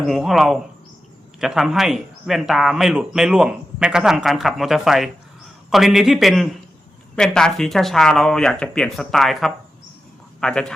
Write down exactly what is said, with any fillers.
หูของเราจะทำให้แว่นตาไม่หลุดไม่ร่วงแม้กระทั่งการขับมอเตอร์ไซค์กรณีที่เป็นแว่นตาสีชาๆเราอยากจะเปลี่ยนสไตล์ครับอาจจะ